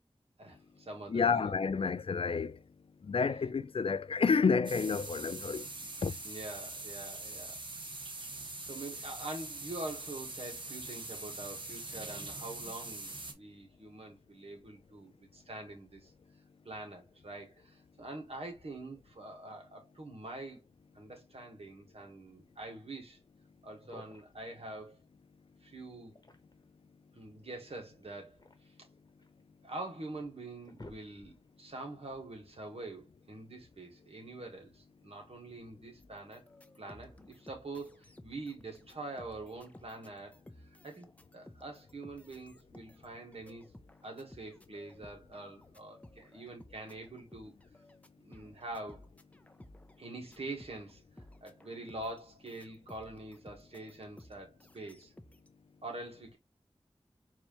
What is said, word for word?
Some other Yeah, movie. Mad Max, right? That depicts that kind, that kind of world. I'm sorry. Yeah, yeah, yeah. So maybe, uh, and you also said few things about our future and how long we humans will able to withstand in this planet, right? So, and I think for, uh, up to my understandings, and I wish also, and I have few mm, guesses that how human being will somehow will survive in this space anywhere else, not only in this planet planet if suppose we destroy our own planet. I think uh, us human beings will find any s- other safe place, or, or, or ca- even can able to mm, have any stations at very large scale colonies or stations at space, or else we